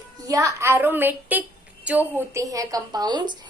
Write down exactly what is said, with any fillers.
या एरोमेटिक जो होते हैं कंपाउंड्स